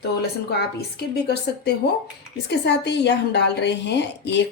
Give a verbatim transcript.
तो लहसुन को आप स्किप भी कर सकते हो। इसके साथ ही यह हम डाल रहे हैं एक